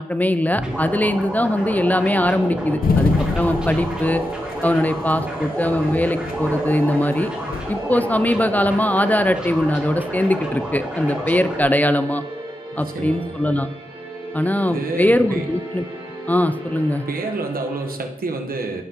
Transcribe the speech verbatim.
மாற்றமே இல்ல. அதுலேருந்து தான் வந்து எல்லாமே ஆரம்பிக்குது. அதுக்கப்புறம் அவன் படிப்பு, அவனுடைய பாஸ்போர்ட், அவன் வேலைக்கு போறது இந்த மாரி. இப்போ சமீப காலமா ஆதார் அட்டை ஒண்ணு அதோட சேர்ந்துக்கிட்டு இருக்கு. அந்த பெயருக்கு அடையாளமா சரி. அப்படின்னு சொல்லலாம். ஆனா இது பெயர் ஒரு மனுஷனுக்கு ஆ சொல்லுங்க. பேர்ல வந்து அவ்வளோ சக்தி வந்து